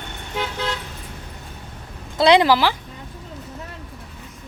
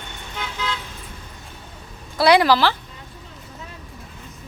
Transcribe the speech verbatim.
Kleine mama?